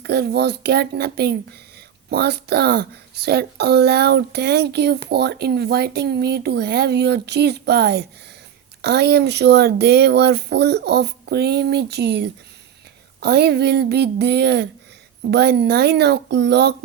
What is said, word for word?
Girl was catnapping. Pasta said aloud, "Thank you for inviting me to have your cheese pies. I am sure they were full of creamy cheese. I will be there by nine o'clock